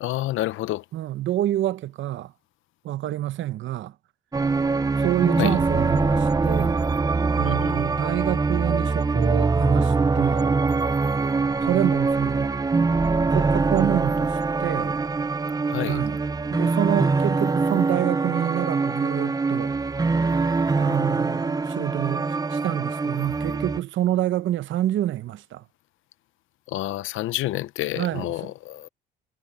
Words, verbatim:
ああ、なるほど。うん、どういうわけか分かりませんが、そういうチはい。ャンスがありまして、えーと、大学に職を得まして、それもその国家公務員として、はい。はい。で、その結局その大学に長くずっとあの仕事をしたんですけど、まあ、結局その大学にはさんじゅうねんいました。ああ、さんじゅうねんってはい。も